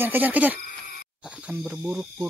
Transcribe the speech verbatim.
Kejar, kejar, kejar. Tak akan berburu